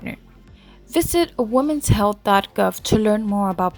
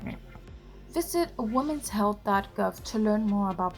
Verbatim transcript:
Visit womens health dot gov to learn more about